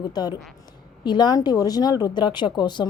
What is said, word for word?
అడుగుతారు. ఇలాంటి ఒరిజినల్ రుద్రాక్ష కోసం